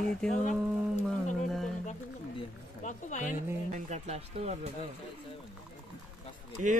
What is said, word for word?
मलाई